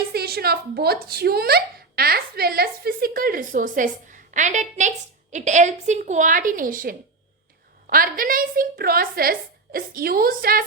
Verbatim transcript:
utilization of both human as well as physical resources. And at next, it helps in coordination. Organizing process is used as